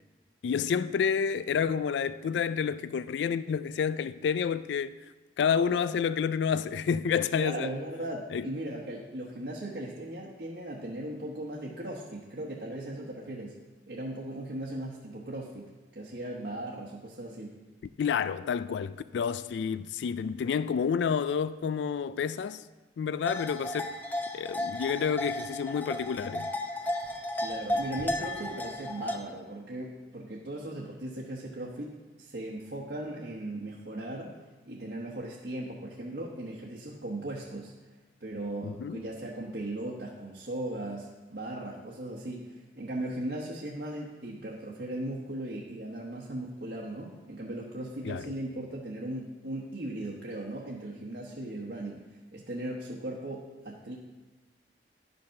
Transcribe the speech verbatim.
Y yo siempre era como la disputa entre los que corrían y los que hacían calistenia porque cada uno hace lo que el otro no hace. ¿Cachai? O Claro, es sea, verdad. Y eh, mira, cal- los gimnasios de calistenia tienden a tener un poco más de CrossFit. Creo que tal vez a eso te refieres. Era un poco un gimnasio más tipo CrossFit, que hacía barras o cosas así. claro, tal cual. CrossFit, sí, ten- tenían como una o dos como pesas, en verdad, pero para hacer, eh, yo creo que ejercicios muy particulares. Claro, mira, a mí el CrossFit me parece bárbaro. ¿Por qué? Porque todos esos deportistas que hacen CrossFit se enfocan en mejorar y tener mejores tiempos, por ejemplo, en ejercicios compuestos, pero Ujú. ya sea con pelotas, con sogas, barras, cosas así. En cambio, el gimnasio sí es más de hipertrofiar el músculo y, y ganar masa muscular, ¿no? En cambio, los CrossFitters sí Claro. le importa tener un, un híbrido, creo, ¿no? Entre el gimnasio y el running. Es tener su cuerpo atl-